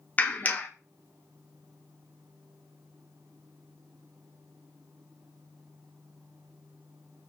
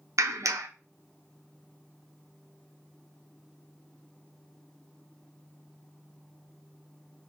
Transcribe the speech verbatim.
(no speech)